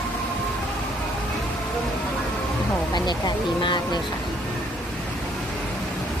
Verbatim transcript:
โอ้โหบรรยากาศดีมากเลยค่ะ